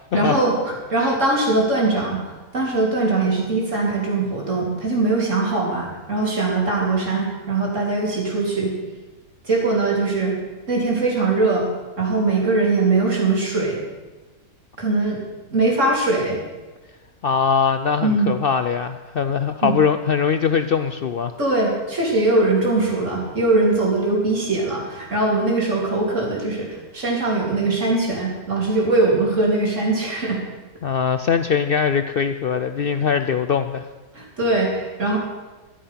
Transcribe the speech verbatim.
然后然后当时的段长，当时的段长也是第一次安排这种活动，他就没有想好嘛，然后选了大罗山，然后大家一起出去，结果呢就是那天非常热，然后每个人也没有什么水，可能没发水。啊，那很可怕的呀，嗯、很好不容很容易就会中暑啊。对，确实也有人中暑了，也有人走的流鼻血了。然后我们那个时候口渴的，就是山上有那个山泉，老师就喂我们喝那个山泉。啊，山泉应该还是可以喝的，毕竟它是流动的。对，然后